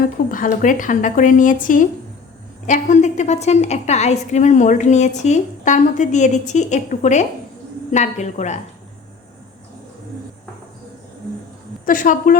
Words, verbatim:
খুব ভালো করে ঠান্ডা করে নিয়েছি। এখন দেখতে পাচ্ছেন একটা আইসক্রিমের মোল্ড নিয়েছি, তার মধ্যে দিয়ে দিচ্ছি একটু করে নারকেল কোড়া। তো সবগুলো